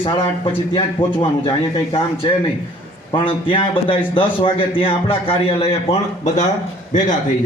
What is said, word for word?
સાડા આઠ પછી ત્યાં જ પહોંચવાનું છે, અહીંયા કંઈ કામ છે નહીં, પણ ત્યાં બધા દસ વાગે ત્યાં આપણા કાર્યાલયે પણ બધા ભેગા થઈ જાય.